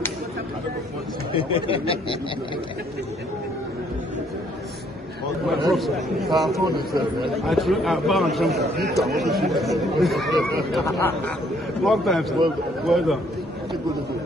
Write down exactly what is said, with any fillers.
My brother, I told you that. I told I bound something. Long time, sir. Well done.